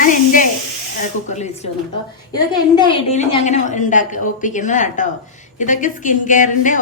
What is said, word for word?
ഞാൻ എൻ്റെ കുക്കറിൽ വെച്ചിട്ട് വന്നു കേട്ടോ. ഇതൊക്കെ എൻ്റെ ഐഡിയയിൽ ഞാൻ അങ്ങനെ ഉണ്ടാക്കി ഒപ്പിക്കുന്നതാ കേട്ടോ. ഇതൊക്കെ സ്കിൻ കെയറിന്റെ